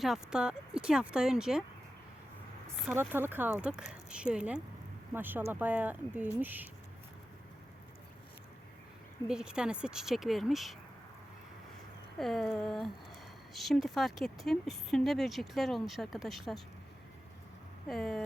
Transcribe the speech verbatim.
hafta, iki hafta önce salatalık aldık. Şöyle. Maşallah bayağı büyümüş. Bir iki tanesi çiçek vermiş. Ee, şimdi fark ettim. Üstünde böcekler olmuş arkadaşlar. Ee,